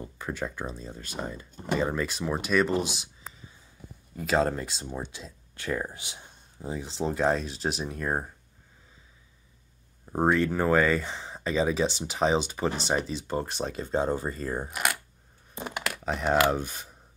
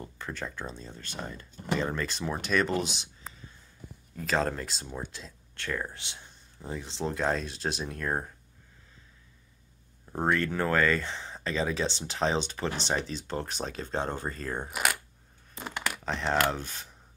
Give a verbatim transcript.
projector on the other side. I gotta make some more tables. Gotta make some more t chairs. I think this little guy, he's just in here reading away. I gotta get some tiles to put inside these books like I've got over here. I have